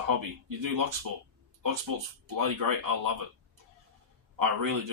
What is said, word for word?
hobby. You do lock sport. Lock sport's bloody great. I love it. I really do.